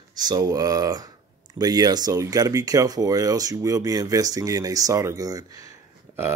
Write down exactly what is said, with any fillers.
So, uh, but yeah, so you got to be careful or else you will be investing in a solder gun.